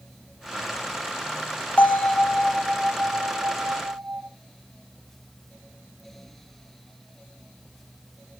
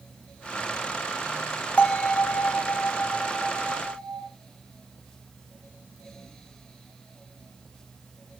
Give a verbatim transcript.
(no speech)